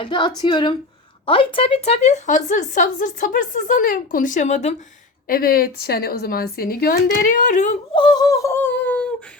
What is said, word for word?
de atıyorum. Ay tabii tabii. Hazır, sabır, sabırsızlanıyorum. Konuşamadım. Evet Şani, o zaman seni gönderiyorum. Oho!